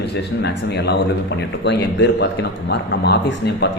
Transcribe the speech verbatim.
Administration maximum எல்லா ஊர்லேயுமே பண்ணிட்டு இருக்கோம். என் பேர் பார்த்தீங்கன்னா குமார். நம்ம ஆஃபீஸ் நேம் பார்த்தீங்கன்னா